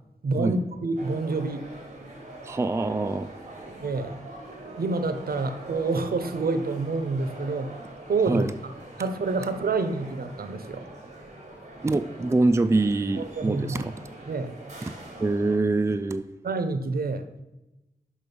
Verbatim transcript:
ボンジはい。ョビ、ボンジョビ。はええ、今だったら、おお、すごいと思うんですけど、当あ、時はい。はそれが初来日だったんですよ。の、ボンジョビもですか？ええ、へえ。来日で、